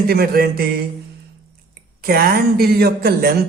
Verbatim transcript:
Centimetre ఏంటి? Candle యొక్క length